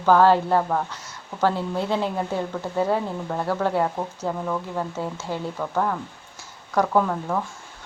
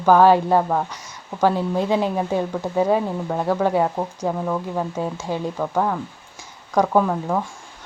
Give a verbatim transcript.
ಬಾ ಇಲ್ಲ ಬಾ ಪಾಪ ನಿನ್ನ ಮೈದಾನ ಹೆಂಗಂತ ಹೇಳ್ಬಿಟ್ಟಿದ್ದಾರೆ, ನೀನು ಬೆಳಗ್ಗೆ ಬೆಳಗ್ಗೆ ಯಾಕೆ ಹೋಗ್ತೀಯ, ಆಮೇಲೆ ಹೋಗಿವಂತೆ ಅಂತ ಹೇಳಿ ಪಾಪ ಕರ್ಕೊಂಬಂದ್ಲು.